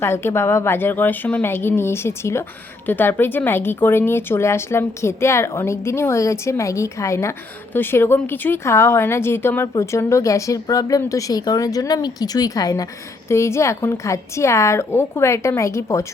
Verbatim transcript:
কালকে বাবা বাজার করার সময় ম্যাগি নিয়ে এসেছিল, তো তারপরে যে ম্যাগি করে নিয়ে চলে আসলাম খেতে। আর অনেক দিনই হয়ে গেছে ম্যাগি খাই না, তো সেরকম কিছুই খাওয়া হয় না, যেহেতু আমার প্রচণ্ড গ্যাসের প্রবলেম, তো সেই কারণের জন্য আমি কিছুই খাই না। তো এই যে এখন খাচ্ছি, আর ও খুব একটা ম্যাগি পছন্দ